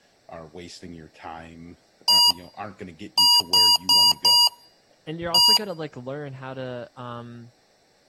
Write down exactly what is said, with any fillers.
are wasting your time, uh, you know, aren't going to get you to where you want to go. And you're also going to like learn how to um,